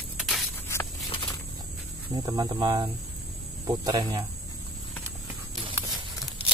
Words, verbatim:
Ini teman-teman putrennya.